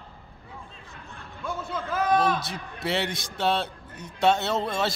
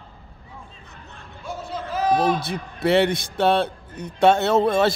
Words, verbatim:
O gol de Pérez está... tá, eu, eu acho